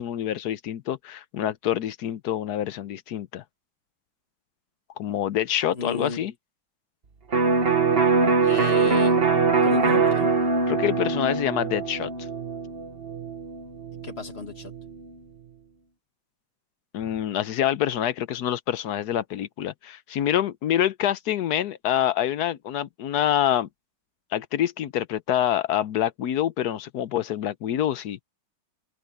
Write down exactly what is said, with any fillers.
un universo distinto, un actor distinto, una versión distinta. Como Deadshot o algo Mm, así. eh, ¿cómo, cómo, perdón? Creo que el personaje se llama Deadshot. ¿Y qué pasa con Deadshot? Mm, así se llama el personaje, creo que es uno de los personajes de la película. Si miro, miro el casting, men, ah, hay una, una, una actriz que interpreta a Black Widow, pero no sé cómo puede ser Black Widow, sí.